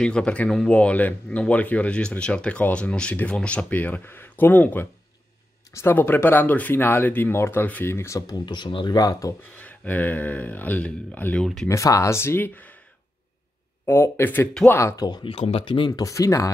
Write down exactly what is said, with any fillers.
cinque perché non vuole, non vuole che io registri certe cose, non si devono sapere. Comunque, stavo preparando il finale di Immortal Phoenix, appunto, sono arrivato eh, alle, alle ultime fasi, ho effettuato il combattimento finale,